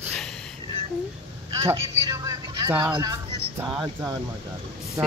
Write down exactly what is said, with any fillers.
చాలు చాలు చాలు చాలు మా చాలు